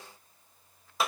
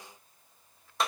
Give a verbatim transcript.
(no speech)